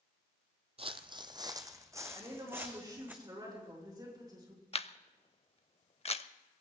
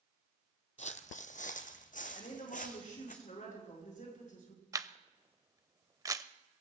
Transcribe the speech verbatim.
And in among the shoes heretical, his impetus was